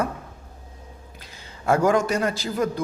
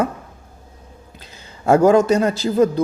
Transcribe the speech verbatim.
Agora, a alternativa dois.